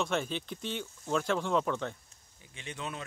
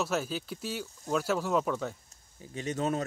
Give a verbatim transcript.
आहे हे किती वर्षापासून वापरताय? गेली दोन वर्ष